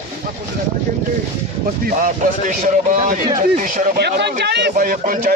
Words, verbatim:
पस्तीसशे रुपये, छत्तीसशे रुपये, एकोणचाळीस